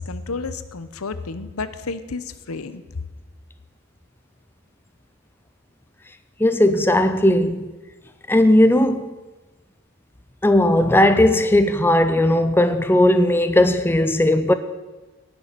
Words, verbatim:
Control is comforting, but faith is freeing. Yes, exactly. And you know, wow, that is hit hard, you know, control make us feel safe, but